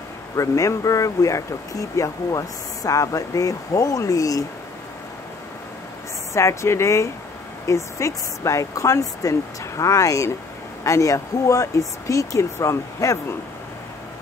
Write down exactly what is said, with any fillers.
Remember, we are to keep Yahuwah's Sabbath day holy. Saturday is fixed by Constantine, and Yahuwah is speaking from heaven.